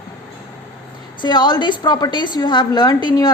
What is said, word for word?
See, all these properties you have learnt in your